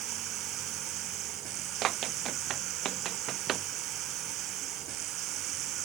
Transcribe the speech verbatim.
(no speech)